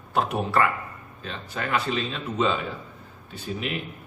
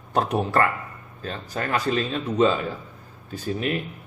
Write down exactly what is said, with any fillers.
terdongkrak. Ya, saya ngasih linknya dua ya. Di sini